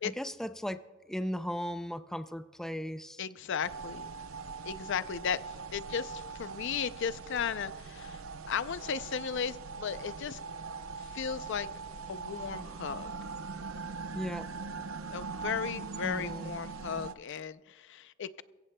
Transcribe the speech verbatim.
I It guess that's, like, in the home, a comfort place. Exactly. Exactly, that it just for me, it just kinda I wouldn't say simulates, but it just feels like a warm hug. Yeah. A very, very warm hug, and it